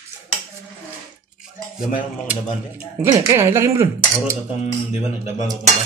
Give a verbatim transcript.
Gamay mo mga laban din. Okay, kaya ilagay mo dun. Urot atong di ba nagdabag atong